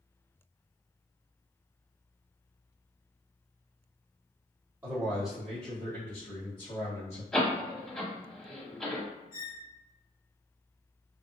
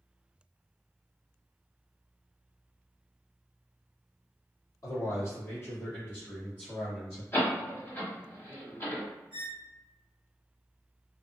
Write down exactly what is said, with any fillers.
Otherwise, the nature of their industry and surroundings